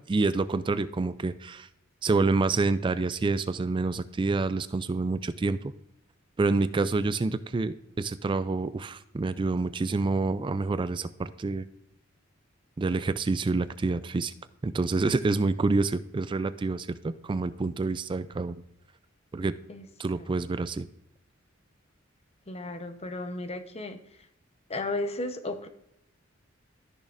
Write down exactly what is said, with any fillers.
y es lo contrario, como que se vuelven más sedentarias y eso, hacen menos actividad, les consume mucho tiempo. Pero en mi caso yo siento que ese trabajo uf, me ayudó muchísimo a mejorar esa parte del ejercicio y la actividad física. Entonces es, es muy curioso, es relativo, ¿cierto? Como el punto de vista de cada uno, porque tú lo puedes ver así. Claro, pero mira que a veces, o